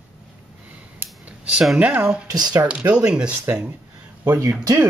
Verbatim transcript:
So now, to start building this thing, what you do